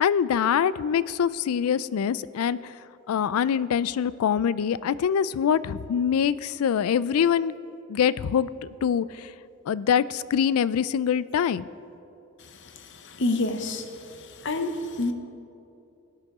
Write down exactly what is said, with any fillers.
And that mix of seriousness and uh, unintentional comedy, I think, is what makes uh, everyone get hooked to uh, that screen every single time. Yes. And